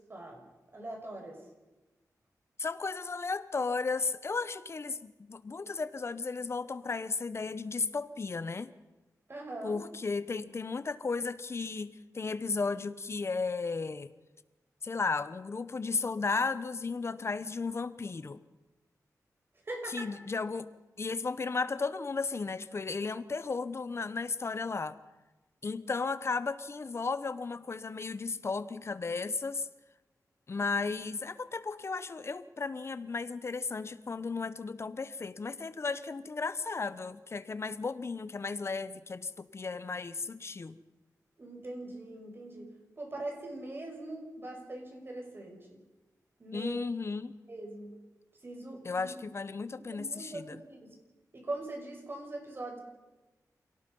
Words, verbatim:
aleatórias? São coisas aleatórias. Eu acho que eles, muitos episódios, eles voltam para essa ideia de distopia, né? Uhum. Porque tem, tem muita coisa que... Tem episódio que é, sei lá, um grupo de soldados indo atrás de um vampiro. Que de algum... E esse vampiro mata todo mundo, assim, né? Tipo, ele, ele é um terror do, na, na história lá. Então, acaba que envolve alguma coisa meio distópica dessas. Mas... É até porque eu acho... Eu, pra mim, é mais interessante quando não é tudo tão perfeito. Mas tem episódio que é muito engraçado. Que é, que é mais bobinho, que é mais leve. Que a distopia é mais sutil. Entendi, entendi. Pô, parece mesmo bastante interessante. Uhum. Mesmo. Preciso... Eu acho que vale muito a pena assistir. E como você disse, como os episódios